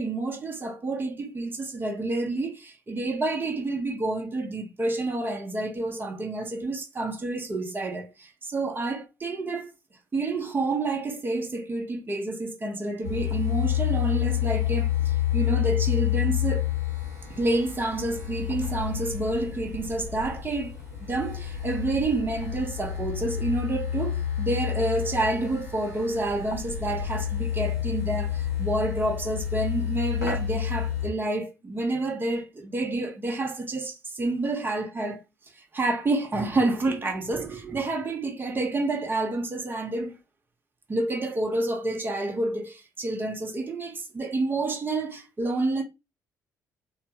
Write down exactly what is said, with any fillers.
emotional support it feels is regularly, day by day it will be going through depression or anxiety or something else, it was comes to a suicidal. So I think the feeling home like a safe security places is considered to be emotional loneliness, like a, you know, the children's playing sounds as creeping sounds as world creeping sounds that gave them a very mental supports as in order to their uh, childhood photos albums as that has to be kept in the wardrobes as whenever they have a life, whenever they they give they have such a simple help help happy helpful times as they have been taken taken that albums as and uh, look at the photos of their childhood children's as it makes the emotional loneliness